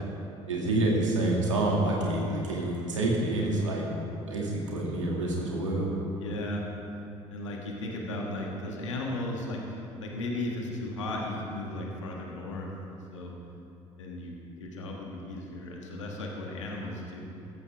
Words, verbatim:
Is he at the same time? Like, can like, can he take it and it's, like, basically putting me at risk as well? And, like, you think about, like, those animals, like like, maybe if it's too hot, you can move, like, farther north, and so then you your job would be easier, and so that's, like, what animals do.